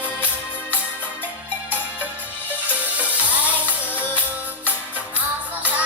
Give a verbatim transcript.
(no speech)